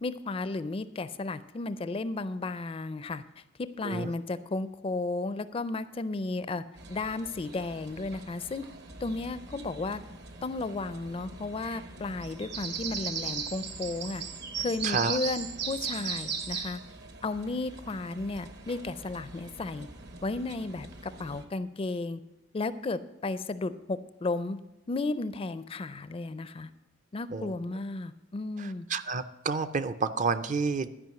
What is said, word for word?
มีดขวานหรือมีดแกะสลักที่มันจะเล่มบางๆค่ะที่ปลายมันจะโค้งๆแล้วก็มักจะมีเอ่อด้ามสีแดงด้วยนะคะซึ่งตรงเนี้ยเขาบอกว่าต้องระวังเนาะเพราะว่าปลายด้วยความที่มันแหลมๆโค้งๆอ่ะเคยมีเพื่อนผู้ชายนะคะเอามีดขวานเนี่ยมีดแกะสลักเนี่ยใส่ไว้ในแบบกระเป๋ากางเกงแล้วเกิดไปสะดุดหกล้มมีดมันแทงขาเลยอะนะคะน่ากลัวโอ้ มากอืมครับก็เป็นอุปกรณ์ที่